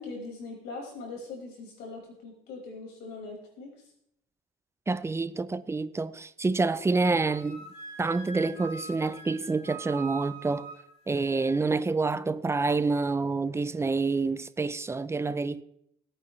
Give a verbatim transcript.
Anche Disney Plus, ma adesso ho disinstallato tutto, tengo solo Netflix. Capito, capito. Sì, cioè alla fine mh, tante delle cose su Netflix mi piacciono molto e non è che guardo Prime o Disney spesso, a dir la verità.